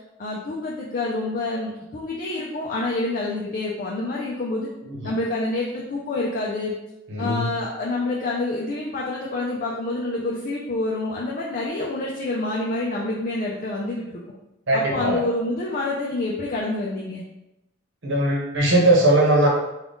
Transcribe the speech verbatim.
அ தூக்கத்துக்கு அது ரொம்ப தூங்கிட்டே இருக்கும். ஆனா எழுந்து அழுதுகிட்டே இருக்கும். அந்த மாரி இருக்கும்போது, ம்ஹ்ம். நம்மளுக்கு அந்த நேரத்துல தூக்கம் இருக்காது. ஆ ம். நம்மளுக்கு அந்த திடீர்னு பார்த்தோம்னா, அந்த குழந்தைய பார்க்கும்போது நம்மளுக்கு ஒரு சிரிப்பு வரும். அந்த மாரி நெறைய உணர்ச்சிகள் மாறி, மாறி நம்மளுக்குமே அந்த இடத்துல வந்துகிட்டு இருக்கும். அப்போ கண்டிப்பா. அந்த ஒரு முதல் மாதத்த நீங்க எப்படி கடந்து வந்தீங்க? இந்த ஒரு விஷயத்த சொல்லணும்னா